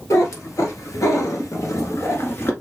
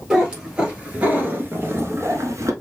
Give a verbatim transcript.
(no speech)